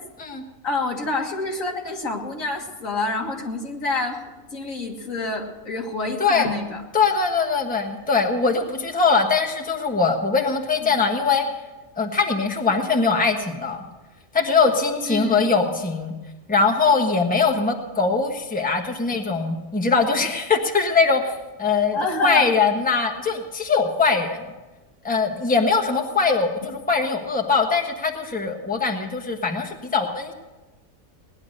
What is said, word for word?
嗯，哦，我知道，是不是说那个小姑娘死了，然后重新再经历一次，呃活一对，次的那个？对对对对对对，我就不剧透了。但是就是我我为什么推荐呢？因为呃，它里面是完全没有爱情的，它只有亲情和嗯，友情，然后也没有什么狗血啊，就是那种你知道，就是就是那种呃坏人呐、就其实有坏人。呃，也没有什么坏有，就是坏人有恶报，但是他就是我感觉就是反正是比较温